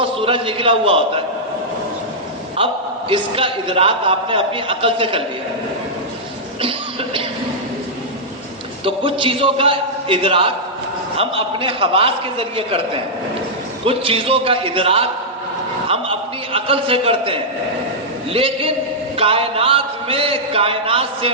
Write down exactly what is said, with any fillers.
सूरज निकला हुआ होता है। अब इसका इदराक आपने अपनी अकल से कर लिया, तो कुछ चीजों का इदराक हम अपने खवास के जरिए करते हैं, कुछ चीजों का इदराक हम अपनी अकल से करते हैं, लेकिन कायनात में कायनात से